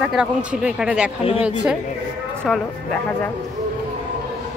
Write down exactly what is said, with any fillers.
কিরকম ছিল এখানে দেখানো হয়েছে, চলো দেখা যাক।